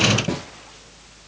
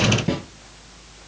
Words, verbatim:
(no speech)